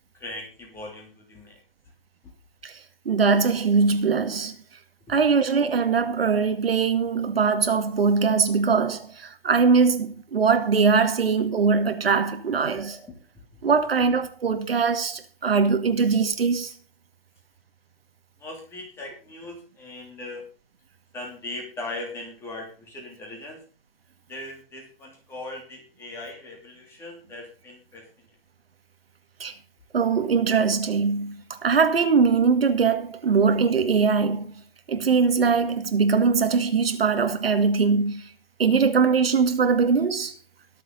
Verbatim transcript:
crank the volume to the max. That's a huge plus. I usually end up uh, replaying parts of podcasts because I miss what they are saying over a traffic noise. What kind of podcast are you into these days? Mostly tech news and uh, some deep dives into artificial intelligence. There is this one called the A I revolution that's been fascinating. Oh, interesting. I have been meaning to get more into A I. It feels like it's becoming such a huge part of everything. Any recommendations for the beginners?